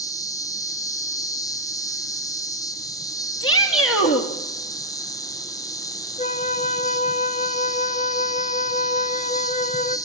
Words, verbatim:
Damn you!